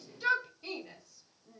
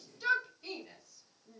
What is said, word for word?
Mr. Penis!